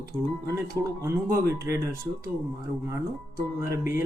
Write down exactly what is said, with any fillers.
થોડું અને થોડું અનુભવી ટ્રેડર છો તો મારું માનો તો મારે બે